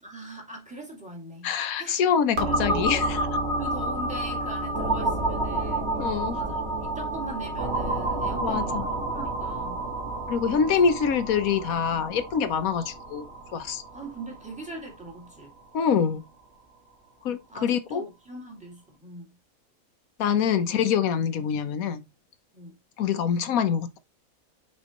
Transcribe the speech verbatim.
아 아 그래서 좋아했네. 시원해 갑자기. 그 더운데 그 안에 들어가 있으면은 어. 맞아. 입 조금만 내면은 에어컨 맞아. 켜놓으니까. 그리고 현대미술들이 다 예쁜 게 많아 가지고 좋았어. 아니 근데 되게 잘 돼 있더라 그치? 어. 그 아직도 그리고 뭐 기억나는 데 있어. 응. 나는 제일 기억에 남는 게 뭐냐면은 응. 우리가 엄청 많이 먹었다.